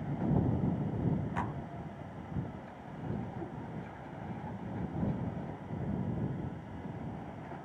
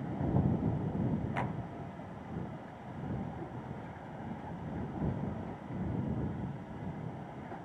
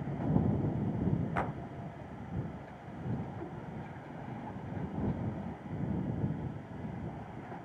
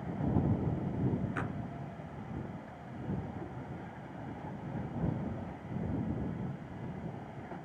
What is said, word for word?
(no speech)